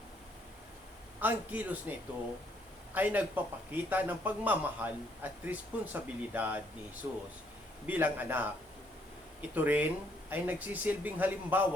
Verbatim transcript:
Ang kilos nito ay nagpapakita ng pagmamahal at responsibilidad ni Jesus bilang anak. Ito rin ay nagsisilbing halimbawa